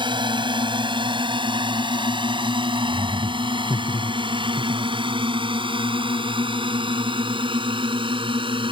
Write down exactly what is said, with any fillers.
(no speech)